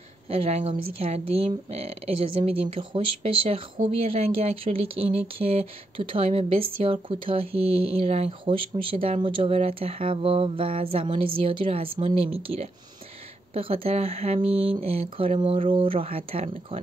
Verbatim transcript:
رنگ‌آمیزی کردیم اجازه میدیم که خشک بشه. خوبی رنگ اکریلیک اینه که تو تایم بسیار کوتاهی این رنگ خشک میشه در مجاورت هوا و زمان زیادی رو از ما نمیگیره. به خاطر همین کار ما رو راحت تر میکنه.